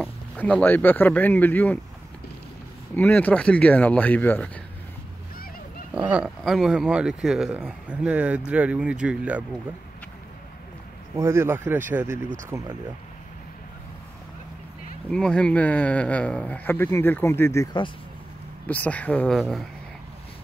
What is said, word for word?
احنا الله يبارك أربعين مليون، منين تروح تلقانا الله يبارك. آه المهم هالك هنا الدراري وين يجوا يلعبوا كاع، وهذه لاكراش هذه اللي قلت لكم عليها. المهم حبيت ندير لكم ديديكاس بصح